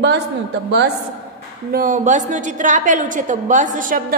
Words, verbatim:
બસનું, તો બસ બસનું ચિત્ર આપેલું છે તો બસ શબ્દ